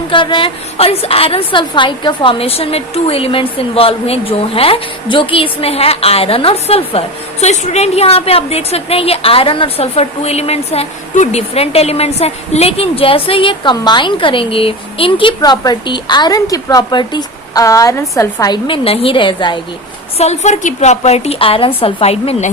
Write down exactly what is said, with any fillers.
कर रहे हैं और इस आयरन सल्फाइड के फॉर्मेशन में टू एलिमेंट्स इन्वॉल्व हुए जो हैं जो कि इसमें है आयरन और सल्फर। सो so, स्टूडेंट यहाँ पे आप देख सकते हैं ये आयरन और सल्फर टू एलिमेंट्स हैं, टू डिफरेंट एलिमेंट्स हैं, लेकिन जैसे ये कंबाइन करेंगे इनकी प्रॉपर्टी आयरन की प्रॉपर्टी आयरन सल्फाइड में नहीं रह जाएगी, सल्फर की प्रॉपर्टी आयरन सल्फाइड में नहीं